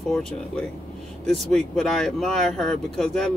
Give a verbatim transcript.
unfortunately, this week. But I admire her because that